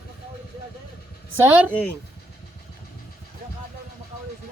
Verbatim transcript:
Sir?